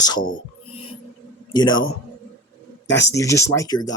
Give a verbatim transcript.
asshole. You know, that's, you're just like your God.